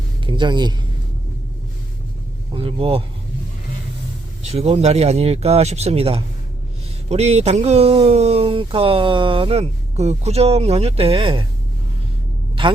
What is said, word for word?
굉장히 오늘 뭐 즐거운 날이 아닐까 싶습니다. 우리 당근카는 그 구정 연휴 때